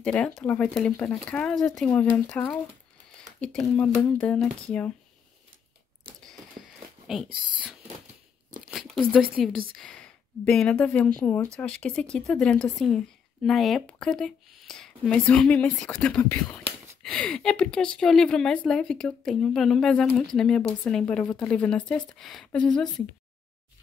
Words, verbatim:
direto, ela vai estar limpando a casa, tem um avental e tem uma bandana aqui, ó. É isso. Os dois livros bem nada a ver um com o outro. Eu acho que esse aqui tá dentro, assim, na época, né? Mas o Homem Mais Rico da Babilônia. É porque eu acho que é o livro mais leve que eu tenho, pra não pesar muito na minha bolsa, né? Embora eu vou estar levando a cesta, mas mesmo assim.